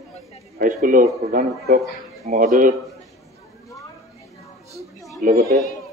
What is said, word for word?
হাইস্কুলৰ প্ৰধান শিক্ষক মহোদয় লগতে